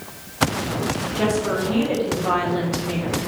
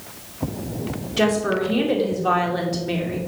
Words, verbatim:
Jesper handed his violin to Mary.